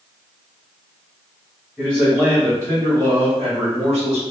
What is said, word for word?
It is a land of tender love and remorseless